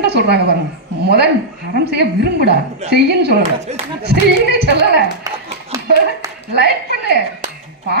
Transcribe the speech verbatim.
சொல்றாங்க பாருங்க, முதல் அறம் செய்ய விரும்புடா, செய்யன்னு சொல்லல, செய்யன்னு சொல்லல, லைக் பண்ணு,